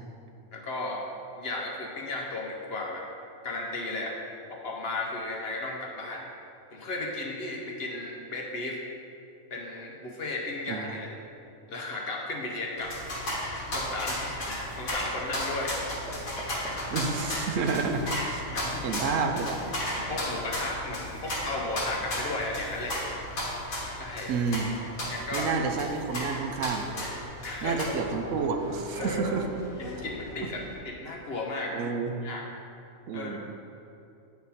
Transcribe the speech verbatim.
แล้วก็อย่างก็คือปิ้งย่างตัวเป็นกว่าแบบการันตีเลยออกออกมาคือยังไงก็ต้องกลับบ้านผมเคยไปกินพี่ไปกินเบสบีฟเป็นบุฟเฟ่ปิ้งย่างเนี่ยราคากลับขึ้นบีทีเอสกลับสงสารสงสารคนนั้นด้วยเห็นภาพพกหัวหนักพกเอาหัวหนักกลับไปด้วยอะไรอย่างเงี้ยอืมไม่น่าจะใช่ที่คนนั่งข้างๆน่าจะเกือบทั้งตู้อ่ะกลิ่นมันติดกันติดน่ากลัวมากเออ